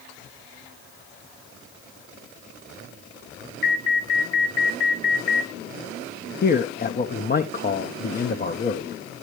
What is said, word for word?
Here, at what we might call the end of our road,